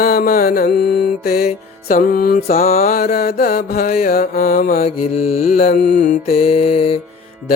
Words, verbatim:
ಮನಂತೆ ಸಂಸಾರದ ಭಯ ಅಮಗಿಲ್ಲಂತೆ.